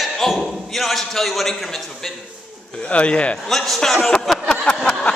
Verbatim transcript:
Oh, you know, I should tell you what increment's forbidden. Oh, yeah. Lunch not open.